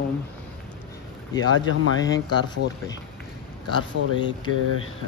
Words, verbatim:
ये आज हम आए हैं कारफोर पे। कारफोर एक